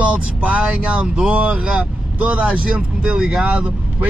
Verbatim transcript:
Pessoal de Espanha, Andorra, toda a gente que me tem ligado.